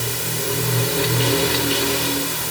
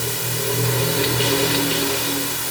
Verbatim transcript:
(no speech)